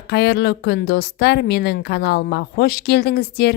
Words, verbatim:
Қайырлы күн достар, менің каналыма қош келдіңіздер.